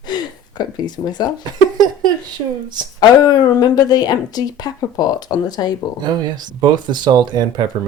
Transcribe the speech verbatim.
Quite pleased with myself. Sure. Oh, remember the empty pepper pot on the table? Oh, yes. Both the salt and pepper